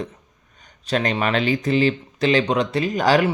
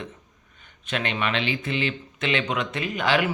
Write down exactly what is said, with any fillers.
Chennai Manali Delhi தில்லைப்புறத்தில் Arul